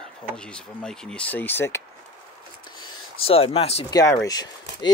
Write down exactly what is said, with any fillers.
Apologies if I'm making you seasick. So, massive garage.